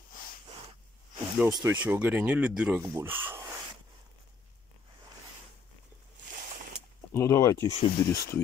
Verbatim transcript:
Для устойчивого горения, или дырок больше. Ну давайте еще бересту.